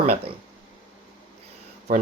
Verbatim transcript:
fermenting.